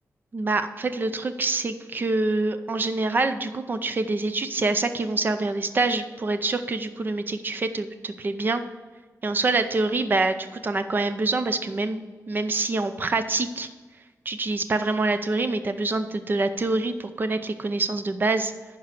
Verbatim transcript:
Bah, en fait, le truc, c'est que en général, du coup, quand tu fais des études, c'est à ça qu'ils vont servir des stages pour être sûr que du coup, le métier que tu fais te, te plaît bien. Et en soi, la théorie, bah, du coup, t'en as quand même besoin parce que même, même si en pratique, tu n'utilises pas vraiment la théorie, mais tu as besoin de, de la théorie pour connaître les connaissances de base